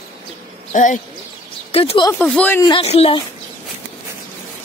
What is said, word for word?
كنت واقفة فوق النخلة.